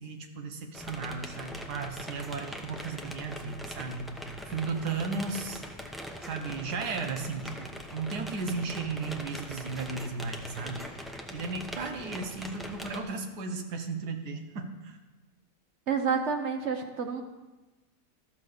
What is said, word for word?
E, tipo, decepcionado, sabe? Tipo, ah, sei agora o que eu vou fazer da minha vida, sabe? O filme do Thanos, sabe? Já era, assim, tipo, não tem o que eles encherem linguiça dos Vingadores mais, sabe? Ele é meio que parei, assim, pra procurar outras coisas pra se entreter. Exatamente, eu acho que todo mundo